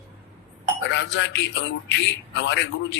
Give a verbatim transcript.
राजा की अंगूठी हमारे गुरु जी